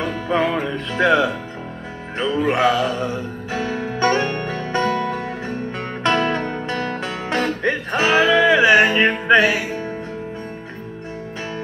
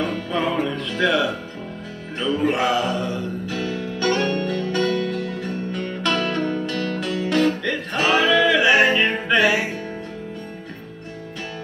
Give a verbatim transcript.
Phony stuff, no lies. It's harder than you think.